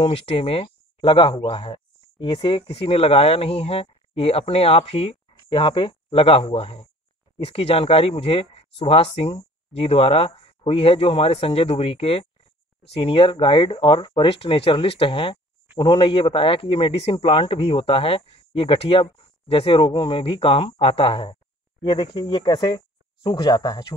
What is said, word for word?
Home stay में लगा हुआ है। इसे किसी ने लगाया नहीं है, ये अपने आप ही यहाँ पे लगा हुआ है। इसकी जानकारी मुझे सुभाष सिंह जी द्वारा हुई है, जो हमारे संजय दुबरी के सीनियर गाइड और वरिष्ठ नेचुरलिस्ट हैं। उन्होंने ये बताया कि ये मेडिसिन प्लांट भी होता है, ये गठिया जैसे रोगों में भी काम आता है। ये देखिए ये कैसे सूख जाता है।